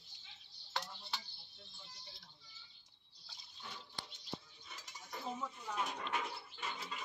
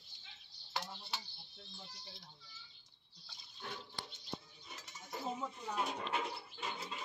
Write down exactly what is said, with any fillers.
Mohammad